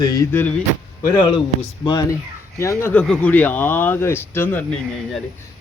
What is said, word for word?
സെയ്ദൽവി, ഒരാൾ ഉസ്മാൻ, ഞങ്ങൾക്കൊക്കെ കൂടി ആകെ ഇഷ്ടം എന്ന് പറഞ്ഞു കഴിഞ്ഞു കഴിഞ്ഞാൽ